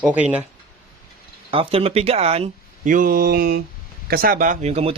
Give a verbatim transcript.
okay na. After mapigaan, yung kasaba, yung kamuti